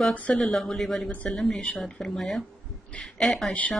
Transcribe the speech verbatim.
पाक सल्लल्लाहु अलैहि वसल्लम ने इरशाद फरमाया, ए आयशा,